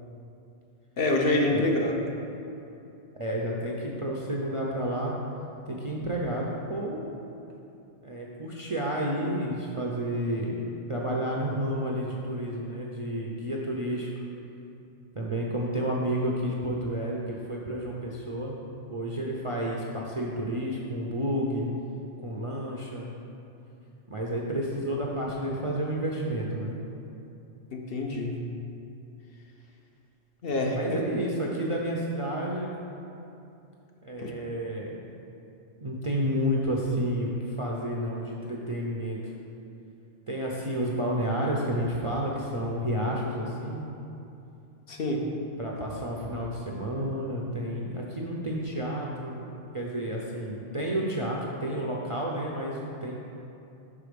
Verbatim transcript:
É, eu já iria empregado. É, já tem que, para você mudar para lá, tem que ir empregado ou é, custear aí, fazer, trabalhar no ramo ali de turismo, né? De guia turístico. Também, como tem um amigo aqui de Porto Velho que ele foi para João Pessoa, hoje ele faz passeio turístico com bug, com lancha, mas aí precisou da parte dele fazer um investimento, né? Entendi. É, Mas é é, isso, aqui da minha cidade pode- é, não tem muito assim o que fazer não de entretenimento. Tem assim os balneários que a gente fala, que são riachos assim, sim. para passar um final de semana. Tem, aqui não tem teatro, quer dizer, assim, tem o teatro, tem o local, né, mas não tem